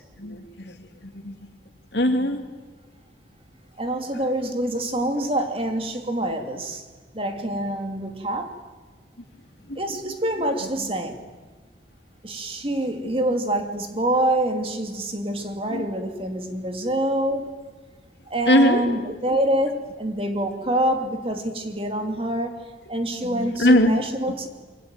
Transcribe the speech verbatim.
Mm-hmm. And also there is Luisa Sonza and Chico Moedas that I can recap. It's, it's pretty much the same. She he was like this boy, and she's the singer songwriter, really famous in Brazil. And Mm-hmm. they dated, and they broke up because he cheated on her, and she went to Mm-hmm. national